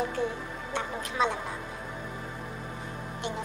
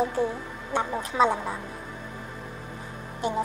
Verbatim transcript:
គឺដាក់ក្នុងថ្មឡើងដល់